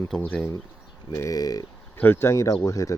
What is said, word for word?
동생 네 별장이라고 해야 될까요?